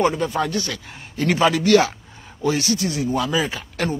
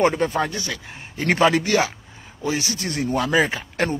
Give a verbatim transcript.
or the Befajise, in Ipadibia, or a citizen in America, and